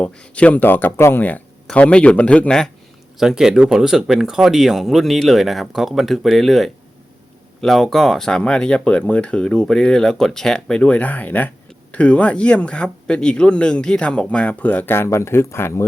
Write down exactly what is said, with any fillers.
เชื่อมต่อกับกล้องเนี่ยเขาไม่หยุดบันทึกนะสังเกตดูผมรู้สึกเป็นข้อดีของรุ่นนี้เลยนะครับเขาก็บันทึกไปเรื่อยๆเราก็สามารถที่จะเปิดมือถือดูไปเรื่อยๆแล้วกดแชะไปด้วยได้นะถือว่าเยี่ยมครับเป็นอีกรุ่นหนึ่งที่ทำออกมาเผื่อการบันทึกผ่านมือ